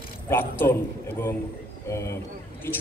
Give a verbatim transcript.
প্রাক্তন এবং